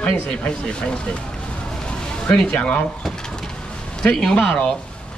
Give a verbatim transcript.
拍谁拍谁拍谁。跟你讲哦，这羊肉炉